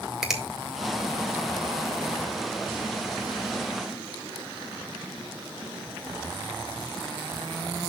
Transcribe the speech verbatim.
(no speech)